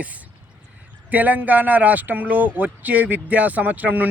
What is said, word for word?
తెలంగాణ రాష్ట్రంలో వచ్చే విద్యా సంవత్సరం నుండి